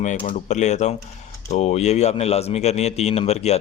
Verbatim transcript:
मैं एक मिनट ऊपर ले जाता हूँ। तो ये भी आपने लाजमी करनी है, तीन नंबर की आती